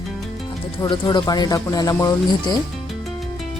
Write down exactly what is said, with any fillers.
आता थोडं थोडं पाणी टाकून याला मळून घेते.